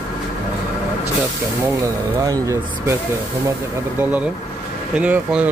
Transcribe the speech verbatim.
chiqayotgan mollarning rangi, sifati, hurmatli qadrdonlarim. Endi men